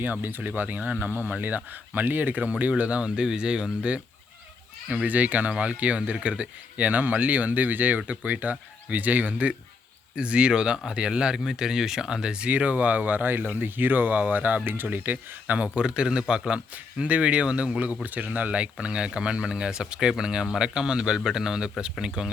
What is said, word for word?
அப்படின்னு சொல்லி பார்த்தீங்கன்னா நம்ம மல்லி தான். மல்லி எடுக்கிற முடிவில் தான் வந்து விஜய் வந்து விஜய்க்கான வாழ்க்கையே வந்து இருக்கிறது. ஏன்னா மல்லி வந்து விஜயை விட்டு போயிட்டா விஜய் வந்து ஜீரோ தான். அது எல்லாருக்குமே தெரிஞ்ச விஷயம். அந்த ஜீரோவாக வரா இல்லை வந்து ஹீரோவாக வரா அப்படின்னு சொல்லிட்டு நம்ம பொறுத்திருந்து பார்க்கலாம். இந்த வீடியோ வந்து உங்களுக்கு பிடிச்சிருந்தால் லைக் பண்ணுங்கள், கமெண்ட் பண்ணுங்கள், சப்ஸ்கிரைப் பண்ணுங்கள், மறக்காமல் அந்த பெல் பட்டனை வந்து ப்ரெஸ் பண்ணிக்கோங்க.